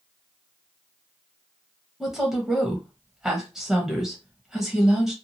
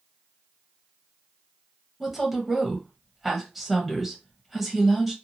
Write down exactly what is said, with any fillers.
"What's on the row?" asked Saunders, as he lounged